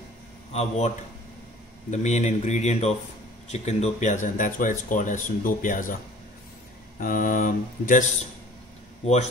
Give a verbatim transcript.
are what the main ingredient of chicken do pyaza, and that's why it's called as do pyaza. Um, just wash